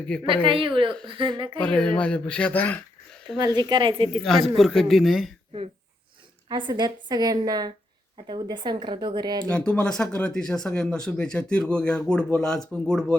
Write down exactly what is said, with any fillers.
नका एवढं नका एवढं माझ्यापाशी आता तुम्हाला जे करायचंय ते आज परकट दिन आहे असं द्यात सगळ्यांना. आता उद्या संक्रांत वगैरे आली. तुम्हाला संक्रांतीच्या सगळ्यांना शुभेच्छा. तिरगो घ्या, गोड बोला. आज पण गोड बोला.